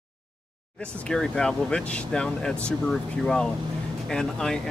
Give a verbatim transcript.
This is Gary Pavlovich down at Subaru of Puyallup, and I am